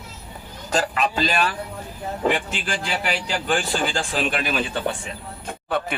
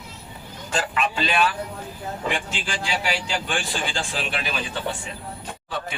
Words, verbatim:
तर आपल्या व्यक्तिगत ज्या काही त्या गैरसुविधा सहन करणे म्हणजे तपस्या बाबतीत